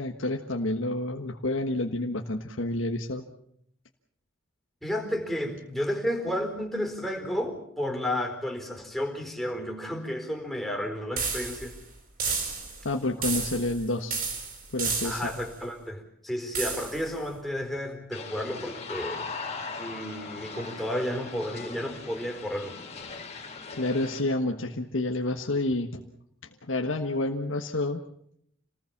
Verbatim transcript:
actores también lo, lo juegan y lo tienen bastante familiarizado. Fíjate que yo dejé de jugar Counter-Strike Go por la actualización que hicieron. Yo creo que eso me arruinó la experiencia. Ah, por cuando sale el dos, por así Ajá, decirlo. exactamente. Sí, sí, sí. A partir de ese momento ya dejé de, de jugarlo porque mm, mi computadora ya no podría, ya no podía correrlo. Claro, sí, a mucha gente ya le pasó y la verdad a mí igual me pasó.